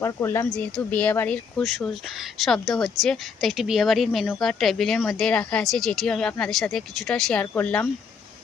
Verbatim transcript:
পর করলাম, যেহেতু বিয়েবাড়ির খুব শব্দ হচ্ছে তো একটি বিয়েবাড়ির মেনু কার্ড টেবিলের মধ্যে রাখা আছে, যেটি আমি আপনাদের সাথে কিছুটা শেয়ার করলাম।